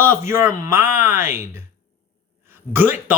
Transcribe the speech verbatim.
of your mind. Good thoughts